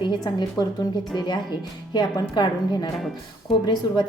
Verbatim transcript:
हे चांगले परतून घेतलेले आहे, हे आपण काढून घेणार आहोत. खोबरे सुरुवात